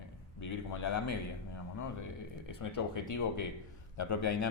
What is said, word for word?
vivir como en la Edad Media, digamos, ¿no? Es un hecho objetivo que la propia dinámica